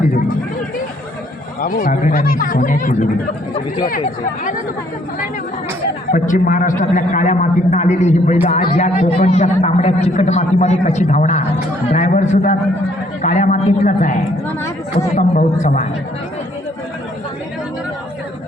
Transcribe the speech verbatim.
सागर आणि सोन्याची जोडी पश्चिम महाराष्ट्रातल्या काळ्या मातीतून आलेली ही बैल आज या कोकणच्या तांबड्या चिकट मातीमध्ये कशी धावणार. ड्रायव्हर सुद्धा काळ्या मातीतलाच आहे, उत्तम भाऊ चव्हाण.